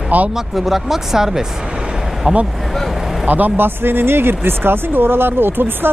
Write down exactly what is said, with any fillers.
almak ve bırakmak serbest. Ama adam bas lane'e niye girip risk alsın ki? Oralarda otobüsler